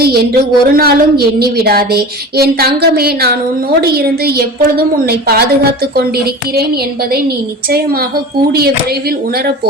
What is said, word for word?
என்று ஒரு நாளும் எண்ணி விடாதே. என் தங்கமே, நான் உன்னோடு இருந்து எப்பொழுதும் உன்னை பாதுகாத்து கொண்டிருக்கிறேன் என்பதை நீ நிச்சயமாக கூடிய விரைவில் உணரப்போ